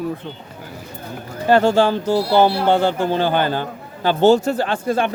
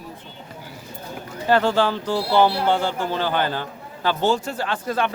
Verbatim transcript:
এত দাম তো কম বাজার তো মনে হয় না। না বলছে যে আজকে